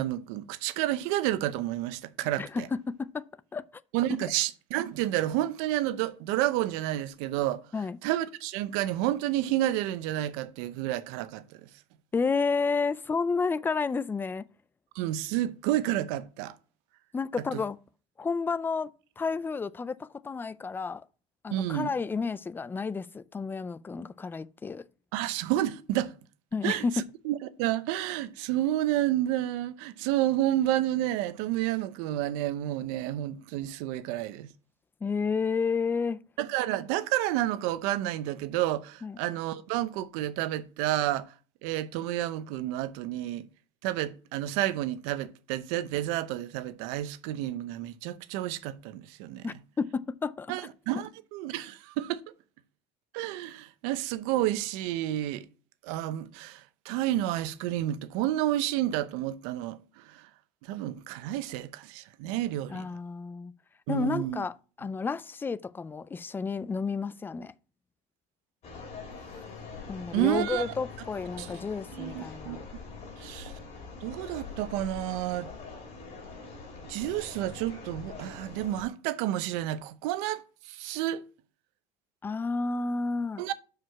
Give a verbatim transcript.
ム君、口から火が出るかと思いました。辛くて。もうなんかし、なんて言うんだろう、本当にあのド、ドラゴンじゃないですけど、はい。食べた瞬間に本当に火が出るんじゃないかっていうぐらい辛かったです。えー、そんなに辛いんですね。うん、すっごい辛かった。なんかあと、多分、本場のタイフード食べたことないから、あうの、辛ん。いイメージがないです。トムヤムクンが辛いっていう。あ、そうなんだ。はい。そうなんだ。そうなんだ。そう、本場のね、トムヤムクンはね、もうね、本当にすごい辛いです。えー、だから、だからなのかわかんないんだけど、はい。あの、バンコクで食べた、えートムヤムクンの後に、食べ、あの、最後に食べた、デザデザートで食べたアイスクリームがめちゃくちゃ美味しかったんですよね。な、なんあすごい美味しい。あ、タイのアイスクリームってこんな美味しいんだと思ったの。多分辛いせいかでしたね、料理が。あーうでもなんん。か、あの、ラッシーとかも一緒に飲みますよね。なんだろう、ヨーグルトっぽいなんかジュースみたいな。どうだったかな。ジュースはちょっと、あー、でもあったかもしれない。ココナッツ、ココナッあ